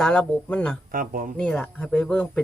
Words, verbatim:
ตามระบบมันนะครับผมนี่แหละให้ไปเบิ่งเป็น